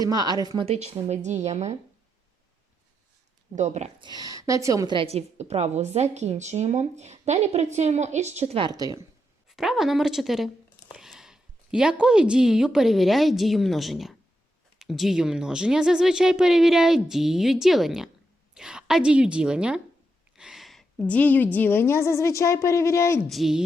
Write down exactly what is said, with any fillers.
Всіма арифметичними діями. Добре. На цьому третю вправу закінчуємо. Далі працюємо із четвертою. Вправа номер чотири. Якою дією перевіряють дію множення? Дію множення зазвичай перевіряють дією ділення. А дію ділення? Дію ділення зазвичай перевіряють дією